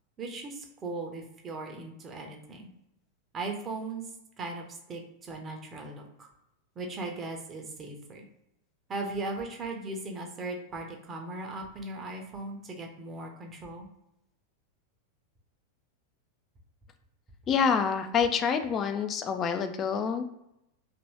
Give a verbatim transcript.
which is cool if you're into editing. iPhones kind of stick to a natural look, which I guess is safer. Have you ever tried using a third party camera app on your iPhone to get more control? Yeah, I tried once a while ago.